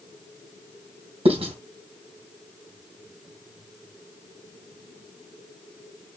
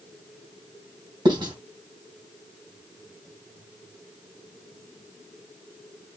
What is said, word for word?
(no speech)